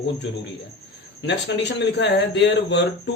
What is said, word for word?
बहुत जरूरी है। नेक्स्ट कंडीशन में लिखा है देयर वर टू